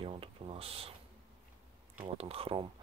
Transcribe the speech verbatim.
И он тут у нас, вот он, хром.